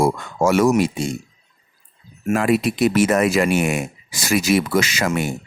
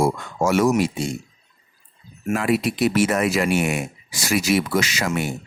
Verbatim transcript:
অলৌমিতি। নারীটিকে বিদায় জানিয়ে শ্রীজীব গোস্বামী